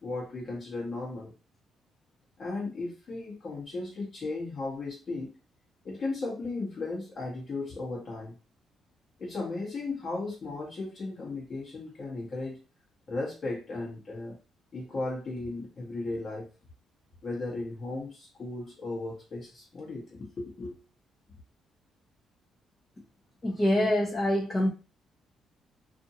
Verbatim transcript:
what we consider normal. And if we consciously change how we speak, it can subtly influence attitudes over time. It's amazing how small shifts in communication can encourage respect and uh, equality in everyday life, whether in homes, schools, or workspaces. What do you think? Yes, I com-